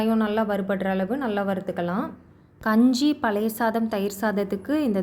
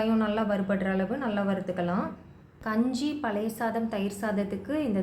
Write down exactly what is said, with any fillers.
நல்லா வறுபடுற அளவு நல்லா வறுத்துக்கலாம். கஞ்சி, பழைய சாதம், தயிர் சாதத்துக்கு இந்த